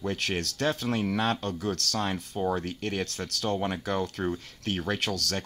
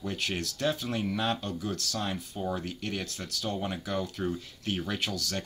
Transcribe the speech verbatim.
which is definitely not a good sign for the idiots that still want to go through the Rachel Zegler